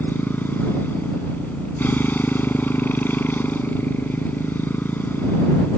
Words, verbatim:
(no speech)